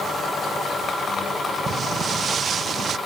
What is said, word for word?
(no speech)